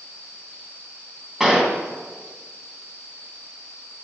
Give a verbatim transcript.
(no speech)